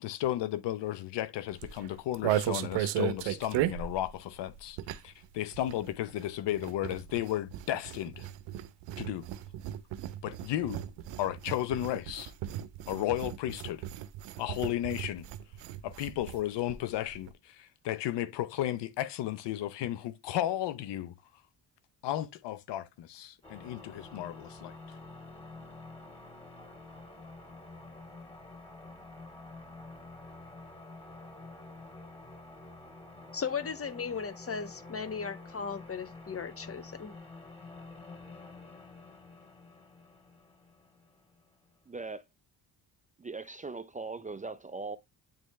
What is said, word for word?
the stone that the builders rejected has become the cornerstone and a stone of stumbling three. and a rock of offense. They stumble because they disobey the word as they were destined to do. But you are a chosen race, a royal priesthood, a holy nation, a people for his own possession, that you may proclaim the excellencies of him who called you out of darkness and into his marvelous light. So what does it mean when it says many are called, but if you are chosen? That the external call goes out to all,